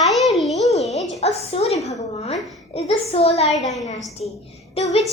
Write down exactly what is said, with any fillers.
entire lineage of Surya Bhagavan is the Solar dynasty, to which